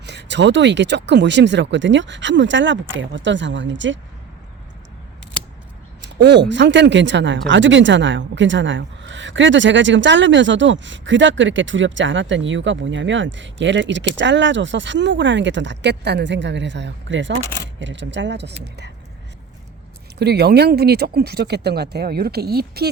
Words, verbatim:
저도 이게 조금 의심스럽거든요. 한번 잘라볼게요. 어떤 상황인지. 오, 음. 상태는 괜찮아요. 괜찮은데? 아주 괜찮아요. 괜찮아요. 그래도 제가 지금 자르면서도 그닥 그렇게 두렵지 않았던 이유가 뭐냐면 얘를 이렇게 잘라줘서 삽목을 하는 게 더 낫겠다는 생각을 해서요. 그래서 얘를 좀 잘라줬습니다. 그리고 영양분이 조금 부족했던 것 같아요. 이렇게 잎이